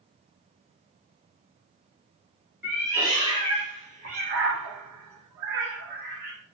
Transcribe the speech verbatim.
(no speech)